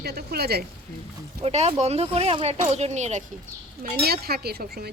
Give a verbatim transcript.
এটা তো খোলা যায়, ওটা বন্ধ করে আমরা একটা ওজন নিয়ে রাখি, মানে নিয়ে থাকে সবসময়।